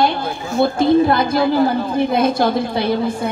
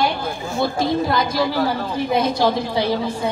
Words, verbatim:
वो तीन राज्यों में मंत्री रहे चौधरी तैयब हुसैन।